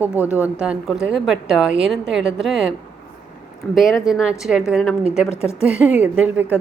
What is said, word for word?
ಹೋಗ್ಬೋದು ಅಂತ ಅಂದ್ಕೊಳ್ತಾಯಿದ್ದೆ. ಬಟ್ ಏನಂತ ಹೇಳಿದ್ರೆ ಬೇರೆ ದಿನ ಆ್ಯಕ್ಚುಲಿ ಹೇಳ್ಬೇಕಂದ್ರೆ ನಮ್ಗೆ ನಿದ್ದೆ ಬರ್ತಿರುತ್ತೆ, ಎದ್ದೇಳಬೇಕಂತ